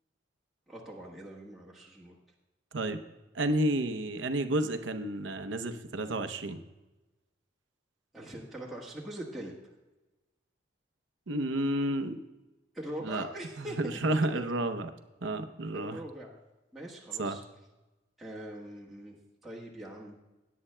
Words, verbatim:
اه طبعا، ايه ده مين ما يعرفش جون ويك؟ طيب انهي انهي جزء كان نازل في تلاتة وعشرين؟ ألفين وتلاتة وعشرين الجزء الثالث. مم... الرابع. لا. الر- الرابع. اه الرابع. الرابع. ماشي خلاص. صح. أم... طيب يا عم.